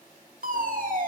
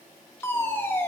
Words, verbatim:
(no speech)